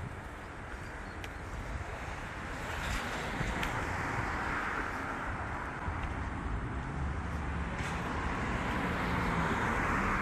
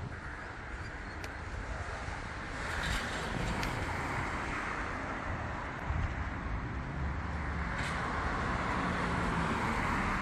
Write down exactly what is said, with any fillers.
(no speech)